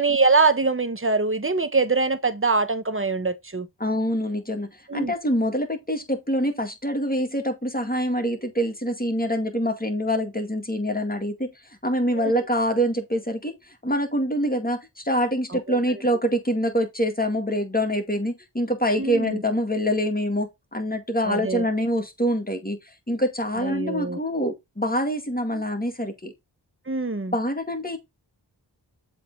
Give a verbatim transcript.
ఎలా అధిగమించారు? ఇది మీకు ఎదురైన పెద్ద ఆటంకం అయ్యుండొచ్చు. అవును. నిజంగా. అంటే హ్మ్. అసలు మొదలుపెట్టే స్టెప్‌లోనే ఫస్ట్ అడుగు వేసేటప్పుడు సహాయం అడిగితే తెలిసిన సీనియర్ అని చెప్పి మా ఫ్రెండ్ వాళ్ళకి తెలిసిన సీనియర్ అని అడిగితే, ఆమె మీ వల్ల హ్మ్. కాదు అని చెప్పేసరికి మనకుంటుంది గదా! స్టార్టింగ్ స్టెప్‌లోనే ఇట్లా అవునండి. ఒకటి కిందకొచ్చేసాము, బ్రేక్ డౌన్ అయిపోయింది. ఇంక పైకేమి హ్మ్. వెళ్తాము, వెళ్ళలేమేమో అన్నట్టుగా అదే. ఆలోచనలనేవి వస్తూ ఉంటాయి. ఇంకా చాలా అంటే అయ్యో! మాకు బాధేసింది ఆమె అలా అనేసరికి. హ్మ్. బాధ కంటే